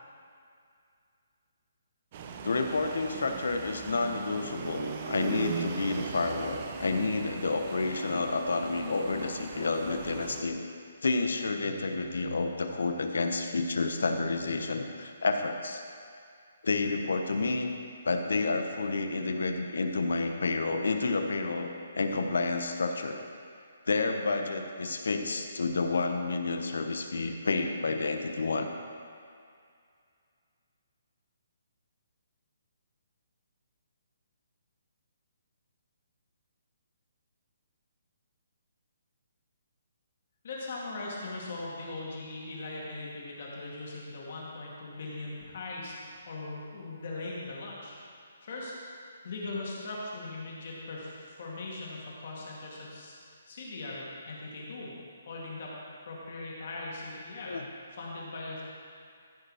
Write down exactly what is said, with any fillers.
The reporting structure is non-negotiable. I need to be part of it. I need the operational autonomy over the C P L maintenance team to ensure the integrity of the code against future standardization efforts. They report to me, but they are fully integrated into my payroll, into your payroll and compliance structure. Their budget is fixed to the one million service fee paid by the entity one. Let's summarize the resolve the O G E liability without reducing the one point two billion price or delaying the launch. First, legal restructuring, immediate perf- formation of a cost center subsidiary, Entity two, holding the proprietary C P L, funded by a